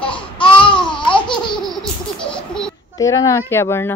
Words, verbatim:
तेरा ना क्या बढ़ना।